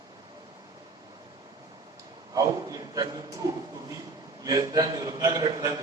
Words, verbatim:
how it can be proved to be less than zero.